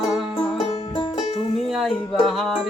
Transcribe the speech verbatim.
তুমি আইবা